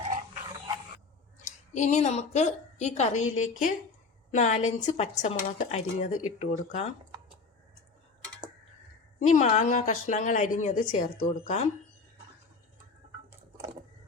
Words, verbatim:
ഇനി നമുക്ക് ഈ കറിയിലേക്ക് നാലഞ്ച് പച്ചമുളക് അരിഞ്ഞത് ഇട്ട് കൊടുക്കാം. ഇനി മാങ്ങ കഷ്ണങ്ങൾ അരിഞ്ഞത് ചേർത്ത് കൊടുക്കാം.